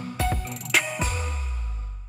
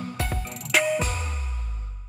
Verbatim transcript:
(no speech)